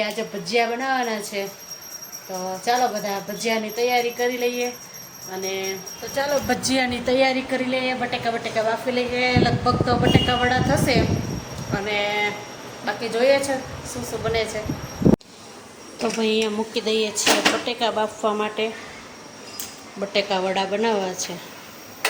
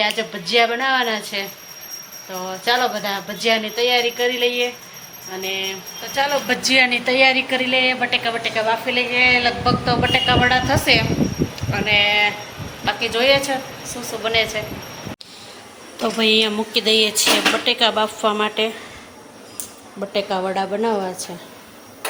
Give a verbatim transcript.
આજે ભજીયા બનાવવાના છે, તો ચાલો બધા ભજીયાની તૈયારી કરી લઈએ. અને તો ચાલો ભજીયાની તૈયારી કરી લઈએ. બટેકા બટેકા બાફી લઈએ. લગભગ તો બટેકા વડા થશે, અને બાકી જોઈએ છે શું શું બને છે. તો ભાઈ અહીંયા મૂકી દઈએ છીએ બટેકા બાફવા માટે. બટેકા વડા બનાવવા છે.